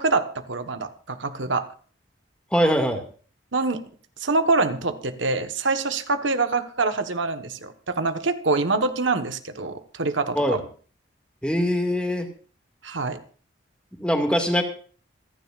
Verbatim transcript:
だった頃まだ画角が。はいはいはい。のに、その頃に撮ってて、最初四角い画角から始まるんですよ。だからなんか結構今時なんですけど、撮り方とか。はい。ええはい。な、昔な